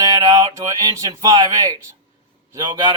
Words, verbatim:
that out to an inch and five eighths. So got